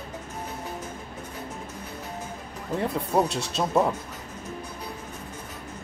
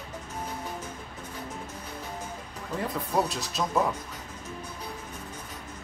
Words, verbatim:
When you have to float, just jump up.